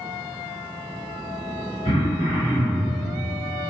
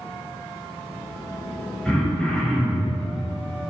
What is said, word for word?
(no speech)